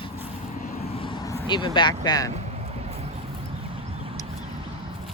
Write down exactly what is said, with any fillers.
even back then.